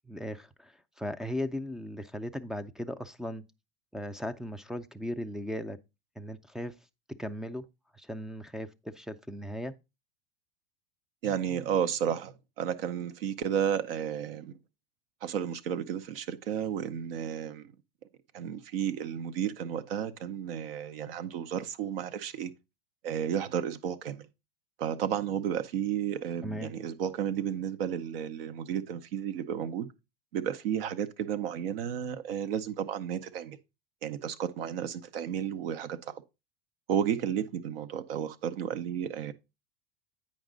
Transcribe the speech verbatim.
الآخر، فهي دي اللي خلّتك بعد كده أصلًا آآ ساعة المشروع الكبير اللي جالك إن أنت خايف تكمّله عشان خايف تفشل في النهاية؟ يعني آه الصراحة، أنا كان في كده آمم، حصلت مشكلة قبل كده في الشركة، وإن آمم، كان في المدير كان وقتها كان آه، يعني عنده ظرف وما عرفش إيه، آآ، يحضر أسبوع كامل، فطبعًا هو بيبقى في آمم، تمام، يعني أسبوع كامل دي بالنسبة لل للمدير التنفيذي اللي بيبقى موجود، بيبقى في حاجات كده معيّنة آآ، لازم طبعًا إن هي تتعمل، يعني تاسكات معيّنة لازم تتعمل وحاجات صعبة، هو جه كلّفني بالموضوع ده واختارني وقال لي آآ